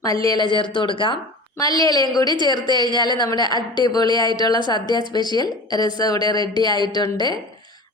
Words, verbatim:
മല്ലിയില ചേർത്ത് കൊടുക്കാം. മല്ലിയിലയും കൂടി ചേർത്ത് കഴിഞ്ഞാൽ നമ്മുടെ അടിപൊളിയായിട്ടുള്ള സദ്യ സ്പെഷ്യൽ രസം ഇവിടെ റെഡി ആയിട്ടുണ്ട്.